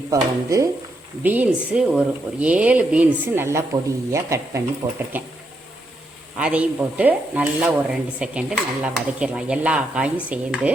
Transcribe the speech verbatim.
இப்போ வந்து பீன்ஸு ஒரு ஒரு ஏழு பீன்ஸு நல்லா பொடியாக கட் பண்ணி போட்டிருக்கேன். அதையும் போட்டு நல்லா ஒரு ரெண்டு செகண்டு நல்லா வதக்கிடலாம். எல்லா காயும் சேர்ந்து